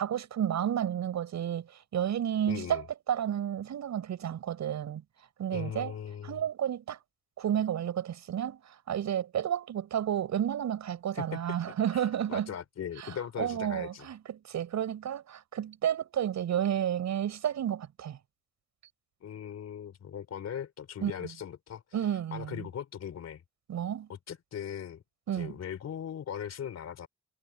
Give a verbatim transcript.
가고 싶은 마음만 있는 거지 '여행이 음음. 시작됐다.'라는 생각은 들지 않거든. 근데 인제 음. 항공권이 딱 구매가 완료가 됐으면 아 이제 빼도 박도 못하고 웬만하면 갈 거잖아. 맞지, 맞지. 그때부터는 진짜 어 가야지. 그치. 그러니까 그때부터 인제 여행의 시작인 것 같아. 음 항공권을 또 준비하는 음. 시점부터? 아 나 그리고 음음음. 그것도 궁금해. 뭐? 어쨌든 이제 음. 외국어를 쓰는 나라잖아.